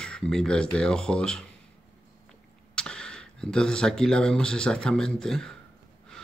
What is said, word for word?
miles de ojos. Entonces aquí la vemos exactamente